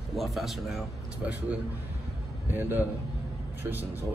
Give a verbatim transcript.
a lot faster now, especially. And uh, Tristan's always